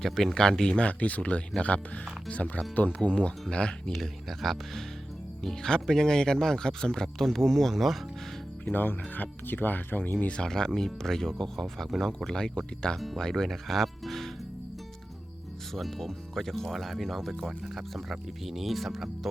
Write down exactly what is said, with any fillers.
จะเป็นการดีมากที่สุดเลยนะครับสำหรับต้นผู้ม่วงนะนี่เลยนะครับนี่ครับเป็นยังไงกันบ้างครับสำหรับต้นผู้ม่วงเนาะพี่น้องนะครับคิดว่าช่องนี้มีสาระมีประโยชน์ก็ขอฝากพี่น้องกดไลค์กดติดตามไว้ด้วยนะครับส่วนผมก็จะขอลาพี่น้องไปก่อนนะครับสำหรับ อี พี นี้สำหรับต้น